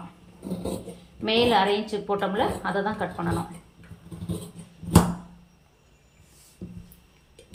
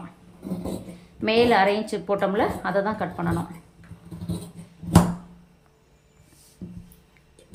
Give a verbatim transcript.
மேலே அரை இன்ச்சு போட்டோம்ல அதை தான் கட் பண்ணணும்.